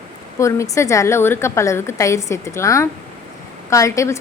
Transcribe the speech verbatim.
இப்போ ஒரு மிக்சர் ஜாரில் ஒரு கப் அளவுக்கு தயிர் சேர்த்துக்கலாம். கால் டேபிள்